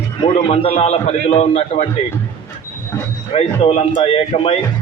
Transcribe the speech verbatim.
మూడు మండలాల పరిధిలో ఉన్నటువంటి క్రైస్తవులంతా ఏకమై